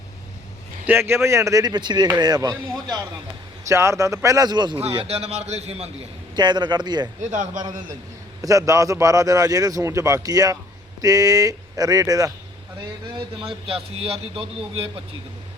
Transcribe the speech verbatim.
ਤੇ ਅੱਗੇ ਬਈ ਐਂਡ ਦੇ ਜਿਹੜੀ ਪਿੱਛੇ ਦੇਖ ਰਹੇ ਆ ਆਪਾਂ, ਇਹ ਮੂੰਹੋਂ ਚਾਰ ਦੰਦ ਆ, ਚਾਰ ਦੰਦ, ਪਹਿਲਾ ਸੂਆ ਸੂਰੀ ਹੈ। ਡੈਨਮਾਰਕ ਦੇ ਛੇ ਮੰਦੀ ਹੈ। ਕਿੰਨੇ ਦਿਨ ਕੱਢਦੀ ਹੈ ਇਹ? ਦਸ ਬਾਰਾਂ ਦਿਨ ਲੱਗੀ। ਅੱਛਾ ਦਸ ਬਾਰਾਂ ਦਿਨ ਅਜੇ ਇਹਦੇ ਸੂਣ ਚ ਬਾਕੀ ਆ। ਤੇ ਰੇਟ ਇਹਦਾ? ਰੇਟ ਇਹ ਦੇਵਾਂਗੇ ਪਚਾਸੀ ਹਜ਼ਾਰ ਦੀ, ਦੁੱਧ ਦਊਗੀ ਇਹ ਪੱਚੀ ਕਿਲੋ।